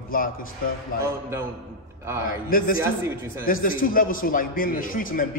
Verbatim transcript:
block and stuff. Like, oh no, all right. There's, there's see, two, I see what you're saying. There's, there's two levels. So like being yeah. in the streets and then being